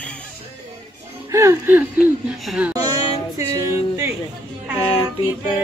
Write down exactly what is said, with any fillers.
One, two, three. Happy birthday.